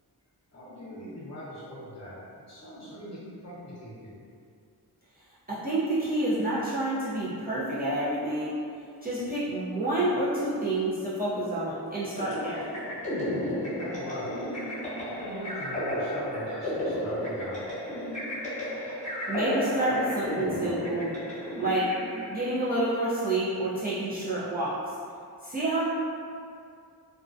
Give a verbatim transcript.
How do you really manage all of that? It sounds really complicated. I think the key is not trying to be perfect at everything. Just pick one or two things to focus on and start there. That's wise. I've been meaning to give myself a task to start with that. Maybe start with something simple, like getting a little more sleep or taking short walks. See how